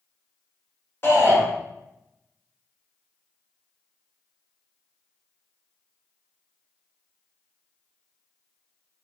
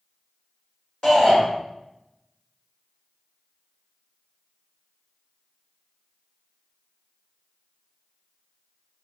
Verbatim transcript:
(no speech)